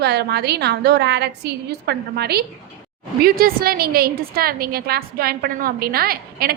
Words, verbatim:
வர மாதிரி நான் வந்து ஒரு ஹேர் ஆக்சி யூஸ் பண்ணுற மாதிரி பியூட்டிஸில் நீங்கள் இன்ட்ரெஸ்ட்டாக இருந்தீங்க, கிளாஸ் ஜாயின் பண்ணணும் அப்படின்னா எனக்கு